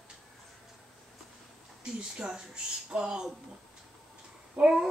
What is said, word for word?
These guys are scum. Oh.